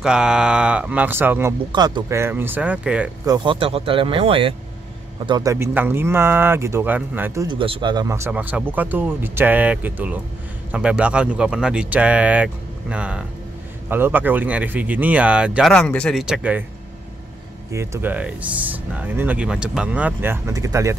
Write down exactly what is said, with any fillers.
suka maksa ngebuka tuh, kayak misalnya kayak ke hotel-hotel yang mewah ya, hotel-hotel bintang lima gitu kan. Nah itu juga suka agak maksa-maksa buka tuh, dicek gitu loh. Sampai belakang juga pernah dicek. Nah kalau pakai Wuling R V gini ya jarang biasa dicek guys. Gitu guys. Nah ini lagi macet banget ya. Nanti kita lihat